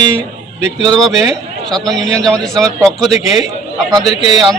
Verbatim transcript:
ব্যক্তিগতভাবে সাত নং ইউনিয়ন জামাত ইসলামের পক্ষ থেকে আপনাদেরকে